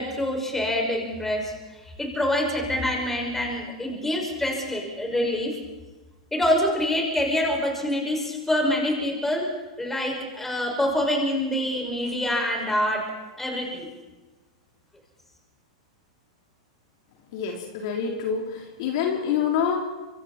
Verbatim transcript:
through shared interest. It provides entertainment and it gives stress relief. It also creates career opportunities for many people, like uh, performing in the media and art, everything. Yes, very true. Even you know